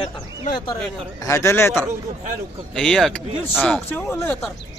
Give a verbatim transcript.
ليطر هذا ليطر ياك ديال السوق تا هو ليطر.